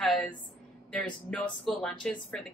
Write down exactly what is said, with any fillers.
because there's no school lunches for the